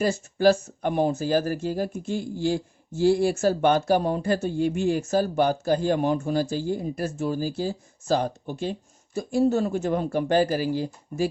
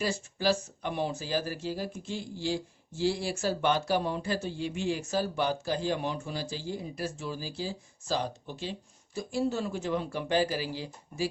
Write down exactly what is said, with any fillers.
Interest plus amount से, याद रखिएगा, क्योंकि ये ये एक साल बाद का अमाउंट है तो ये भी एक साल बाद का ही अमाउंट होना चाहिए इंटरेस्ट जोड़ने के साथ। ओके, तो इन दोनों को जब हम कंपेयर करेंगे, देख